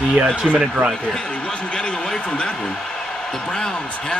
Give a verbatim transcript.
the uh, two-minute drive here. He wasn't getting away from that one. The Browns have